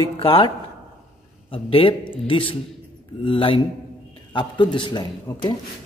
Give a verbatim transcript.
cut of depth this line up to this line. Okay.